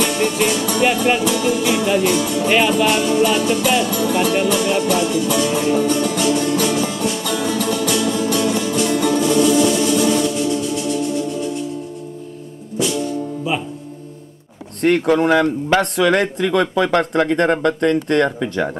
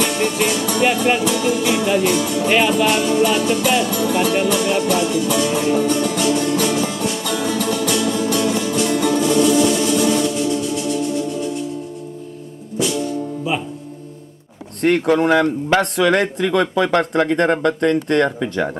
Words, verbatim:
Vicin biarkan duduk di saji, eh abangulah tepat, kadang berapa kita. Sì, con un basso elettrico e poi parte la chitarra battente arpeggiata.